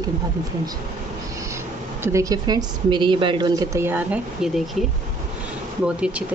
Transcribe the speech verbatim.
दिखा दी फ्रेंड्स। तो देखिए फ्रेंड्स, मेरी ये बेल्ट बन के तैयार है। ये देखिए बहुत ही अच्छी